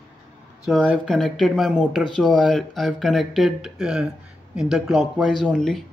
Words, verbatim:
So I have connected my motor. So I I've connected uh, in the clockwise only.